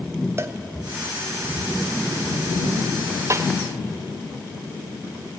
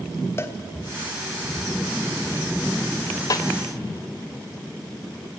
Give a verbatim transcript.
(no speech)